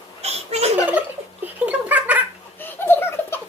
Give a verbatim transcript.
Wala naman. Ikaw baba. Hindi ko kasi.